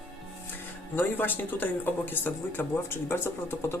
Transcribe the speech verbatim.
No i właśnie tutaj obok jest ta dwójka buław, czyli bardzo prawdopodobnie